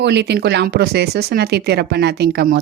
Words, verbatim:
Ulitin ko lang ang proseso sa natitira pa nating kamote.